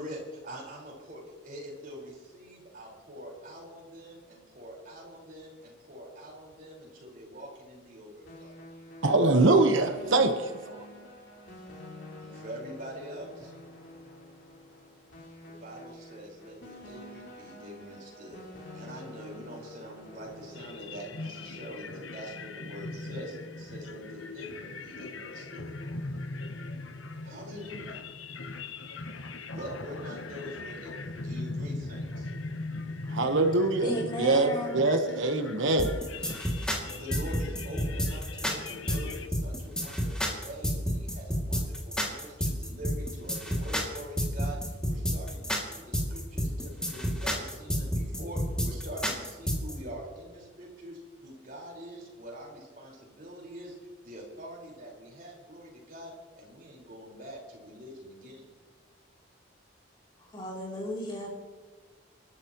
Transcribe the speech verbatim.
Rich. I, I'm a pour. If they'll receive, I'll pour out on them and pour out on them and pour out on them until they walk in the overflow. Hallelujah. Thank you. For everybody else, the Bible says, let the ignorant be ignorant still. And I know we don't sound like the sound of that necessarily, but that's what the word says. It says, let the ignorant be ignorant still. Hallelujah. What works in those wicked? Do you agree, saints? Hallelujah. Amen. Yes, yes, amen. The Lord is open up to us. He has wonderful words to deliver to us. Glory to God. We're starting to see the scriptures differently. We've never seen them before. We're starting to see who we are in the scriptures, who God is, what our responsibility is, the authority that we have. Glory to God. And we ain't going back to religion again. Hallelujah.